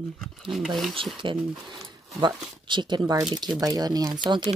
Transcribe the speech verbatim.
Ano ba yung chicken, ba chicken barbecue ba yun? Yan. So, ang